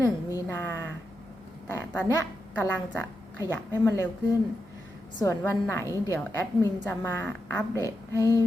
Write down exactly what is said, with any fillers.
หนึ่งมีนาแต่ตอนเนี้ยกำลังจะขยับให้มันเร็วขึ้นส่วนวันไหนเดี๋ยวแอดมินจะมาอัปเดตให้